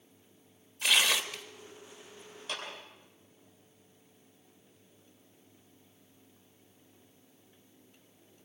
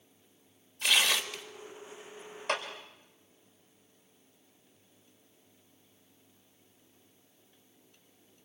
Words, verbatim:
(no speech)